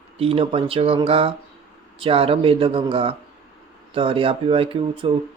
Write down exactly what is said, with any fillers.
तीन पंचगंगा, चार वेदगंगा. तर या पी वाय क्यूचं